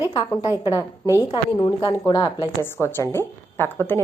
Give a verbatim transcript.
అదే కాకుండా ఇక్కడ నెయ్యి కానీ నూనె కానీ కూడా అప్లై చేసుకోవచ్చండి. కాకపోతే